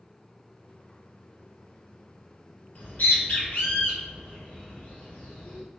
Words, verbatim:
(no speech)